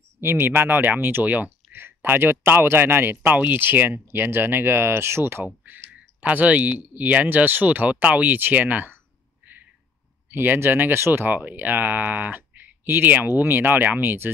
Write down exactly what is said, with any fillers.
一米半到两米左右，它就倒在那里倒一圈，沿着那个树头，它是沿着树头倒一圈呢、啊，沿着那个树头啊， 一点五米到两米之间。